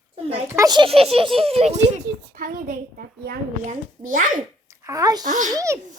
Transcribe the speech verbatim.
아, 씨, 씨, 씨, 씨, 씨. 당이 되겠다. 미안, 미안, 미안. 아, 씨.